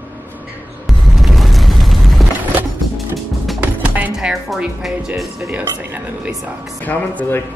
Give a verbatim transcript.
My entire For You page is videos saying that the movie sucks. Comments are like